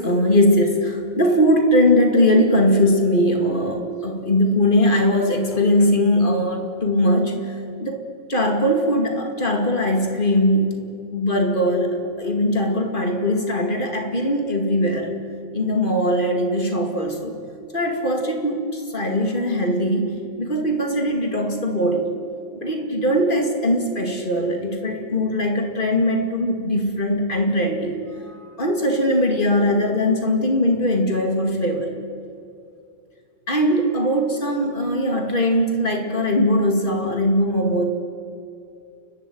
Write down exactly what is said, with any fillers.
Uh, yes, yes. The food trend that really confused me. Uh, uh, in the Pune, I was experiencing uh, too much. The charcoal food, uh, charcoal ice cream, burger, even charcoal pani puri started appearing everywhere in the mall and in the shop also. So at first it looked stylish and healthy because people said it detox the body. But it didn't taste any special. It felt more like a trend meant to look different and trendy on social media rather than something meant to enjoy for flavor. And about some uh, yeah trends like uh, rainbow dosa, rainbow momo,